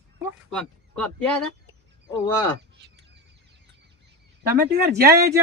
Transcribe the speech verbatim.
કોણ કોણ ત્યાં ઓ વાહ તમે તો યાર જ્યાં